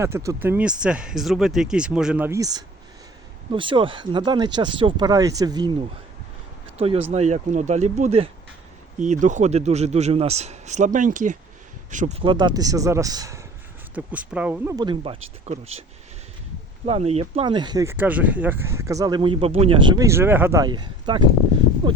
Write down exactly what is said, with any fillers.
Тут те місце і зробити якийсь, може, навіс. Ну все, на даний час все впирається в війну. Хто його знає, як воно далі буде. І доходи дуже-дуже в нас слабенькі, щоб вкладатися зараз в таку справу. Ну, будемо бачити, коротше. Плани є плани, як, каже, як казали мої бабуня, живий живе гадає. Так?